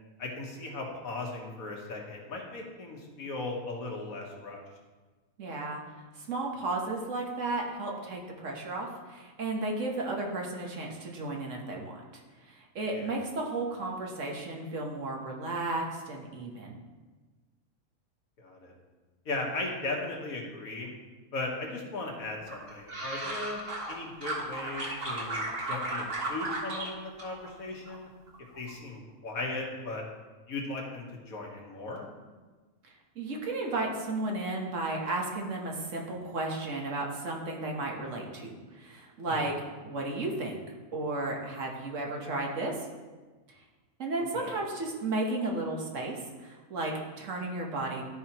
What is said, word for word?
I can see how pausing for a second might make things feel a little less rushed. Yeah, small pauses like that help take the pressure off, and they give the other person a chance to join in if they want. It Yeah. makes the whole conversation feel more relaxed and even. Got it. Yeah, I definitely agree, but I just want to add something. Are there any good ways to gently include someone in the conversation if they seem quiet, but you'd like them to join in more? You can invite someone in by asking them a simple question about something they might relate to, like, Hmm. what do you think? Or have you ever tried this? And then Okay. sometimes just making a little space, like turning your body